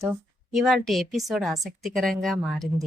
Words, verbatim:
ఇవాల్టి ఎపిసోడ్ ఆసక్తికరంగా మారింది.